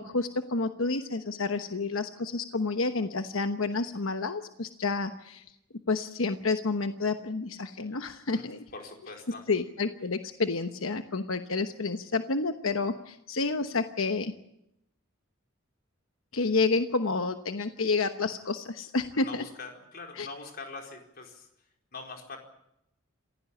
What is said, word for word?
Justo como tú dices, o sea, recibir las cosas como lleguen, ya sean buenas o malas, pues ya, pues siempre es momento de aprendizaje, ¿no? Por supuesto. Sí, cualquier experiencia, con cualquier experiencia se aprende, pero sí, o sea, que que lleguen como tengan que llegar las cosas. No buscar claro, no buscarlo así, pues, no más para